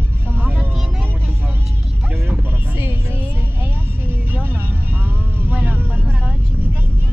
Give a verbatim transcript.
¿Ahora tienen desde chiquitas? Yo vivo por acá. Sí, sí, ella sí, yo no. Ah. Bueno, cuando estaba chiquita